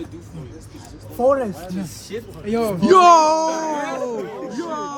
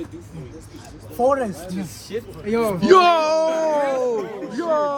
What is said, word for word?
Forest. Yo! Yo! Yo!